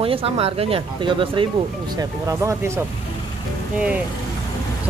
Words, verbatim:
Semuanya sama harganya, tiga belas ribu. Buset, murah banget nih sob. Nih